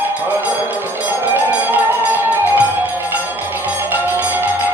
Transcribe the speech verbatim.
(no speech)